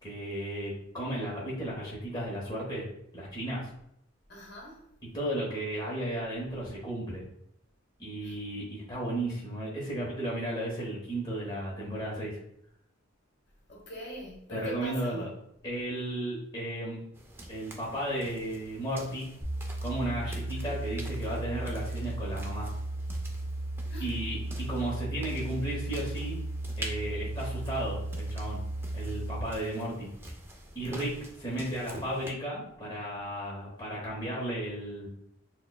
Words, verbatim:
que comen las, ¿viste las galletitas de la suerte, las chinas? Ajá. Y todo lo que hay ahí adentro se cumple. Y, y está buenísimo. Ese capítulo, miralo, es el quinto de la temporada seis. Ok. Te ¿Y qué recomiendo pasa? verlo. El, eh, el papá de Morty come una galletita que dice que va a tener relaciones con la mamá. Y, y como se tiene que cumplir sí o sí, eh, está asustado el chabón, el papá de Morty. Y Rick se mete a la fábrica para, para cambiarle el,